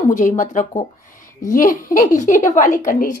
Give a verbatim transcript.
मुझे ही मत रखो। ये ये वाली कंडीशन